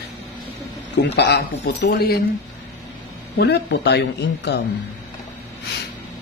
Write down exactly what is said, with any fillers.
Kung paa ang puputulin, wala po tayong income.